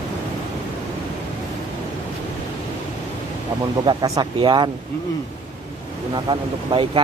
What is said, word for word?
Lamun boga kasaktian, mm-mm. gunakan untuk kebaikan.